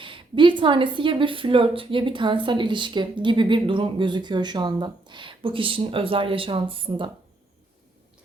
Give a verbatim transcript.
Bir tanesi ya bir flört ya bir tensel ilişki gibi bir durum gözüküyor şu anda bu kişinin özel yaşantısında.